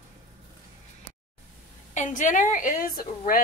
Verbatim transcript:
And dinner is ready.